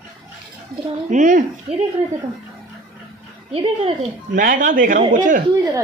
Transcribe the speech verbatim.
ये देख रहे थे तुम, ये देख रहे थे। मैं कहाँ देख रहा हूँ कुछ।